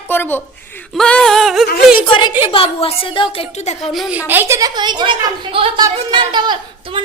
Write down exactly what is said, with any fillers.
করব মা প্লিজ করে একটা বাবু আছে দাও একটু দেখাও না এই যে দেখো এই যে দেখো ও বাবুর নামটা বল তোমার